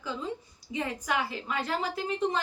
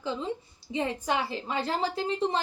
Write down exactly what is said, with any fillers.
करून घ्यायचा आहे. माझ्या मते मी तुम्हाला